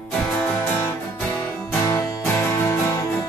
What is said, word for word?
(no speech)